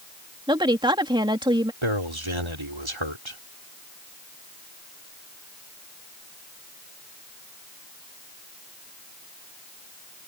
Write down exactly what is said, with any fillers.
Nobody thought of Hannah till you... Beryl's vanity was hurt.